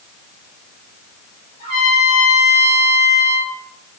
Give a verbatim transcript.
(no speech)